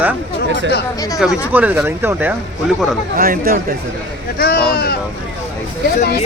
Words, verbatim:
ఇంకా విచ్చుకోలేదు కదా, ఇంతే ఉంటాయా ఉల్లి కూరలు? ఇంతే ఉంటాయి సార్. బాగుంది బాగుంది.